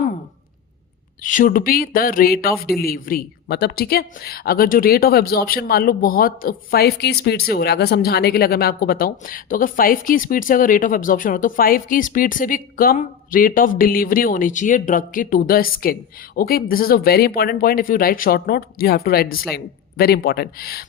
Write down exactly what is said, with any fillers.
Should be the rate of delivery. मतलब ठीक है, अगर जो रेट ऑफ एब्जॉर्प्शन मान लो बहुत फाइव की स्पीड से हो रहा है, अगर समझाने के लिए अगर मैं आपको बताऊं तो अगर फाइव की स्पीड से अगर रेट ऑफ एब्जॉर्प्शन हो तो फाइव की स्पीड से भी कम रेट ऑफ डिलीवरी होनी चाहिए ड्रग की to the skin. Okay, this is a very important point. If you right short note you have to right this line, very important.